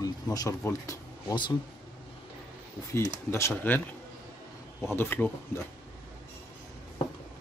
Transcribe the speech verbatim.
اتناشر فولت واصل، وفي ده شغال، وهضيف له ده.